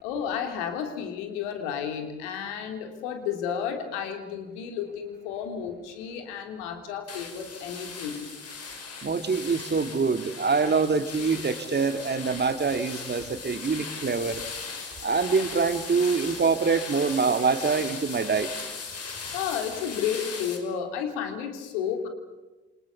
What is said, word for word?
Oh, I have a feeling you are right. And for dessert, I do be looking for mochi and matcha flavored anything. Mochi is so good. I love the chewy texture, and the matcha is uh, such a unique flavor. I've been trying to incorporate more ma- matcha into my diet. Ah, it's a great flavor. I find it so